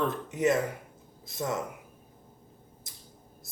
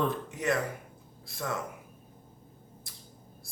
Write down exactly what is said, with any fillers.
Yeah, so